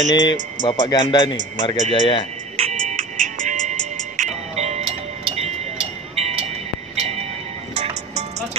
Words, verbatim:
Ini Bapak Ganda nih, Marga Jaya.